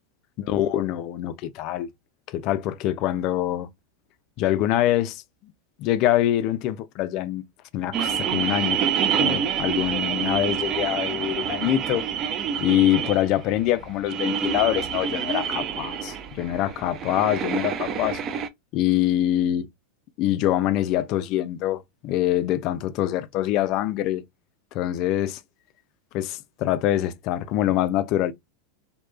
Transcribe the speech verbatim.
No, no, no, ¿qué tal? ¿Qué tal? Porque cuando yo alguna vez llegué a vivir un tiempo por allá en, en la costa, como un año, alguna vez llegué a vivir un añito y por allá prendía como los ventiladores, no, yo no era capaz, yo no era capaz, yo no era capaz y, y yo amanecía tosiendo, eh, de tanto toser tosía sangre, entonces pues trato de estar como lo más natural.